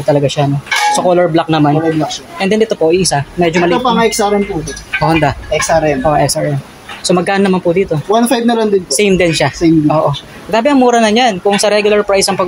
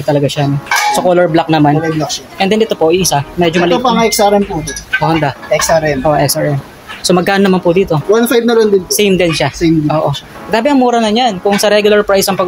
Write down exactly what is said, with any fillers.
talaga siya, no? So color black naman. Color black siya. And then ito po, yung isa, medyo maliit. Ito pang X R M po. Honda. X R M. Oh, X R M. So magkano naman po dito? one point five na lang din po. Same din siya. Same din. Oo. Grabe ang mura na niyan. Kung sa regular price ang pag